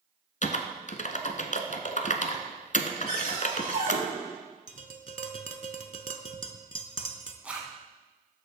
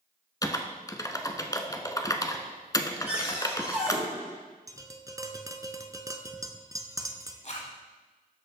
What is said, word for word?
(no speech)